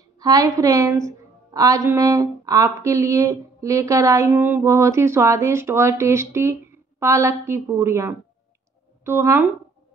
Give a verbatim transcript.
Hi friends, आज मैं आपके लिए लेकर आई हूँ बहुत ही स्वादिष्ट और टेस्टी पालक की पूरियाँ। तो हम